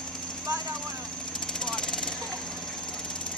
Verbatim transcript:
Bye, that one.